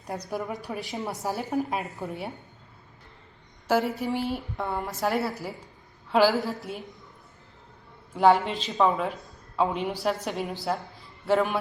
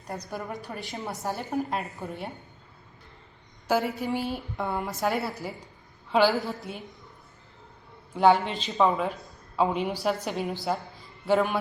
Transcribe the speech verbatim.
त्याचबरोबर थोडेसे मसाले पण ॲड करूया. तर इथे मी मसाले घातलेत. हळद घातली, लाल मिरची पावडर आवडीनुसार चवीनुसार, गरम